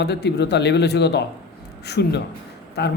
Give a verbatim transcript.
আমাদের তীব্রতা লেভেল হচ্ছে কত শূন্য। তার